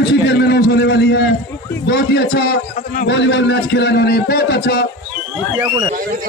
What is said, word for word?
अच्छी गेम में अनाउंस होने वाली है। बहुत ही अच्छा वॉलीबॉल मैच खेला इन्होंने, बहुत अच्छा।